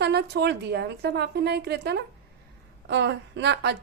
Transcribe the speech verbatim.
ना छोड़ दिया है। मतलब वहाँ पे ना एक रहता ना आ, ना